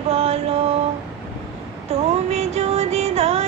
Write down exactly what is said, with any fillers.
বলো তুমি যদি